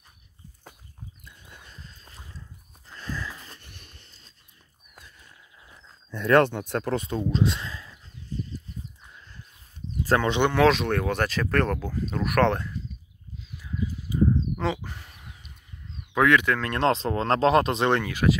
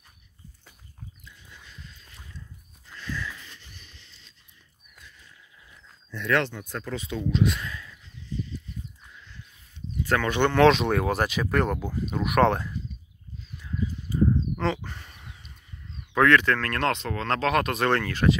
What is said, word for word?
Грязно, це просто ужас. Це можливо, можливо зачепило, бо рушали. Ну, повірте мені на слово, набагато зеленіше, ніж